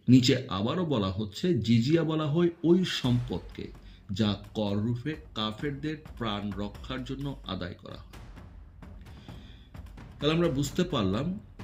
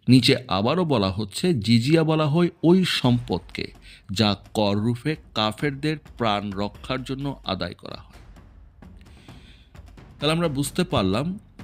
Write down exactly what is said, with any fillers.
নিচে আবারও বলা হচ্ছে জিজিয়া বলা হয় ওই সম্পদকে যা কর রূপে কাফেরদের প্রাণ রক্ষার জন্য আদায় করা হয়। তাহলে আমরা বুঝতে পারলাম